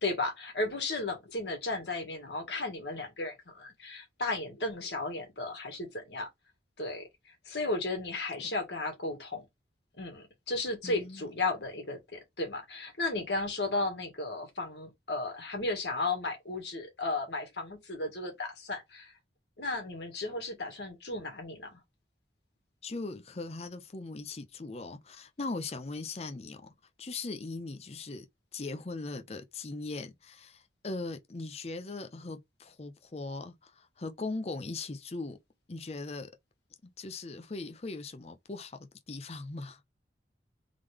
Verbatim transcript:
对吧？而不是冷静的站在一边，然后看你们两个人可能大眼瞪小眼的，还是怎样？对，所以我觉得你还是要跟他沟通，嗯，这是最主要的一个点，对吗？那你刚刚说到那个房，呃，还没有想要买屋子，呃，买房子的这个打算，那你们之后是打算住哪里呢？就和他的父母一起住咯。那我想问一下你哦，就是以你就是结婚了的经验，呃，你觉得和婆婆和公公一起住，你觉得就是会会有什么不好的地方吗？